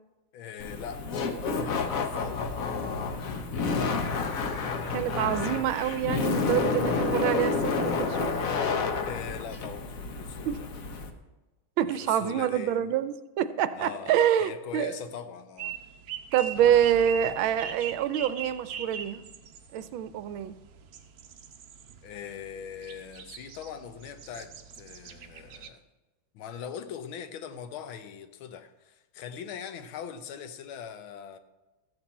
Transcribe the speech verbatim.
آه لا كانت عظيمة قوي يعني لدرجة ان احنا نقول عليها سيكول. آه لا طبعا مش عظيمة للدرجة دي. اه هي كويسة طبعا اه. طب آه، آه، قول لي أغنية مشهورة ليها، اسم أغنية. آه، في طبعا اغنيه بتاعت آه، ما انا لو قلت اغنيه كده الموضوع هيتفضح. خلينا يعني نحاول سلسله